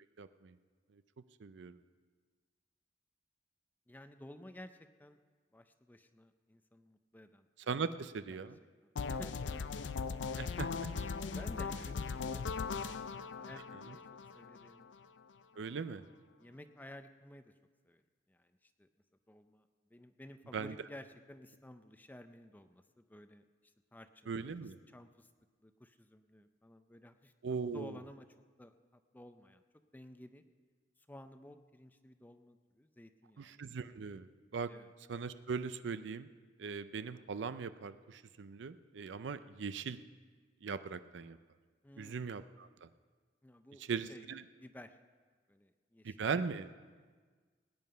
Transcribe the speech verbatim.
Yemek yapmayı. Eee, çok seviyorum. Yani dolma gerçekten başlı başına insanı mutlu eden Sanat eseri ya. gerçekten. Ben de yemek yemeyi çok severim. Öyle mi? Yemek hayali kurmayı da çok severim. Yani, işte, mesela dolma benim benim Ben favorim de. gerçekten İstanbul işi Ermeni dolması. Böyle, işte, tarçınlı, Öyle fıs mi? çam fıstıklı, kuş üzümlü falan böyle hafif tatlı olan O! ama çok da tatlı olmayan, çok dengeli, soğanı bol, pirinçli bir dolma türü, Kuş zeytinyağlı. üzümlü. Bak, Evet. sana şöyle söyleyeyim, eee, benim halam yapar kuş üzümlü, eee, ama yeşil yapraktan yapar. Üzüm Hımm. yaprağından. Ya, bu şey İçerisine gibi, biber. Böyle yeşil Biber mi?